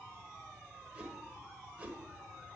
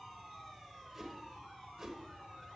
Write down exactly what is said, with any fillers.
(no speech)